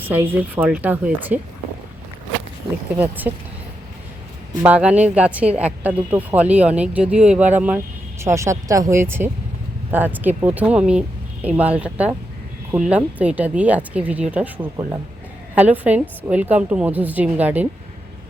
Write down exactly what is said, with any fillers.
সাইজের ফলটা হয়েছে, দেখতে পাচ্ছেন। বাগানের গাছের একটা দুটো ফলই অনেক, যদিও এবার আমার ছ সাতটা হয়েছে। তা আজকে প্রথম আমি এই মালটাটা খুললাম, তো এটা দিয়ে আজকে ভিডিওটা শুরু করলাম। Hello friends, welcome to Madhu's dream garden.